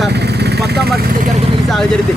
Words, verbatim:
പത്താം വർഷത്തേക്ക് ഇറക്കുന്ന ഈ സാഹചര്യത്തിൽ